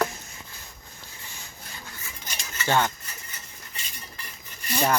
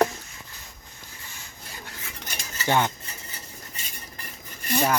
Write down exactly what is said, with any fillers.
จากจาก